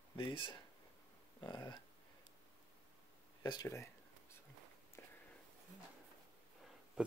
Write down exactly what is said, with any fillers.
these uh, yesterday. So, yeah. But